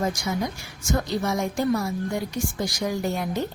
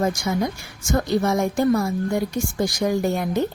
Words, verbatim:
Our channel. So ఇవాళ అయితే మా అందరికీ స్పెషల్ డే అండి.